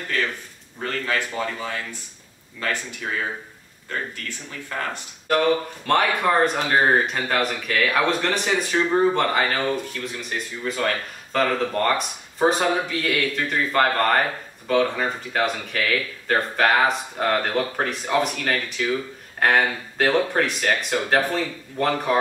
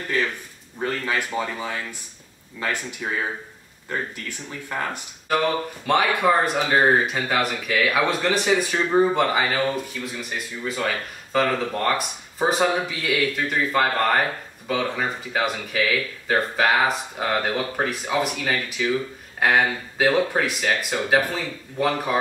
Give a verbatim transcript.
They have really nice body lines, nice interior. They're decently fast. So my car is under ten thousand K. I was gonna say the Subaru, but I know he was gonna say Subaru, so I thought out of the box. First one would be a three thirty-five i. It's about one hundred fifty thousand K. They're fast. Uh, they look pretty. Obviously E ninety-two, and they look pretty sick. So definitely one car.